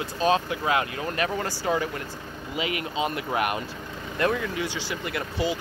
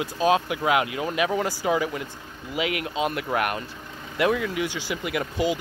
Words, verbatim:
It's off the ground. You don't never want to start it when it's laying on the ground. Then what you're going to do is you're simply going to pull